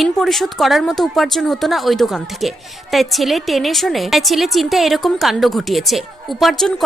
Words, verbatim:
ঋণ পরিশোধ করার মতো উপার্জন হতো না ওই দোকান থেকে। তাই ছেলে টেনে শোনে তাই ছেলে চিন্তায় এরকম কাণ্ড ঘটিয়েছে। উপার্জন